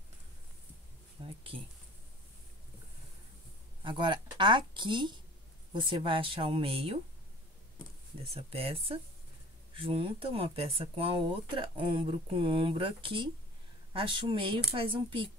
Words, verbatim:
Aqui. Agora, aqui, você vai achar o meio dessa peça, junta uma peça com a outra, ombro com ombro aqui, acha o meio, faz um pico.